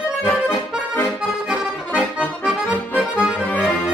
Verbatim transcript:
(no speech)